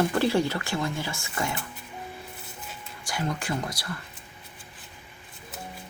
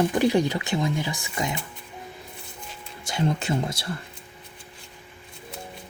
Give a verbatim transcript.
뿌리가 이렇게 못 내렸을까요? 잘못 키운 거죠.